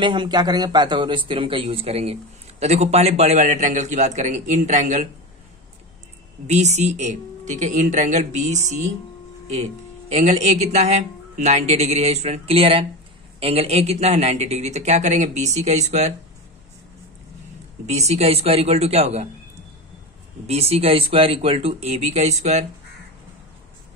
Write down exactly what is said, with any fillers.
में हम क्या करेंगे, पाइथागोरस थ्योरम का यूज करेंगे। तो देखो पहले बड़े वाले ट्रायंगल की बात करेंगे, इन ट्रायंगल बी सी ए, ठीक है, in triangle B C A, angle A कितना है नाइन्टी डिग्री है स्टूडेंट, क्लियर है, एंगल ए कितना है नाइन्टी डिग्री। तो क्या करेंगे, बीसी का स्क्वायर, बीसी का स्क्वायर इक्वल टू क्या होगा, बीसी का square equal to A B का स्क्वायर,